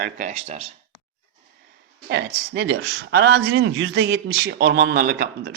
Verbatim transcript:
arkadaşlar. Evet, ne diyor? Arazinin yüzde yetmişi ormanlarla kaplıdır.